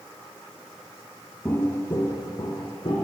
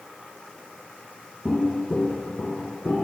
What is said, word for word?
(no speech)